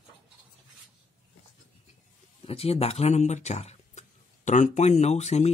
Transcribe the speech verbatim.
પછી દાખલા નંબર ચાર ત્રણ પોઈન્ટ નવ સેમી